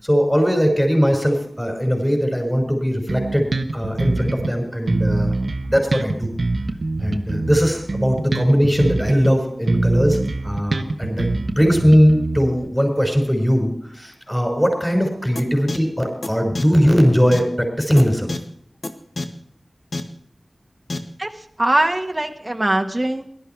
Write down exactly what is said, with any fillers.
So always I carry myself uh, in a way that I want to be reflected uh, in front of them, and uh, that's what I do. And uh, this is about the combination that I love in colors. Uh, and that brings me to one question for you. Uh, what kind of creativity or art do you enjoy practicing yourself? If I like imagine